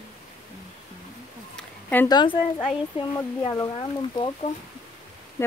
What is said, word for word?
Entonces ahí estuvimos dialogando un poco